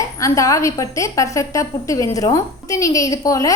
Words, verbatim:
அந்த ஆவி பட்டு பர்ஃபெக்டாக புட்டு வெந்துடும். புட்டு நீங்கள் இது போல்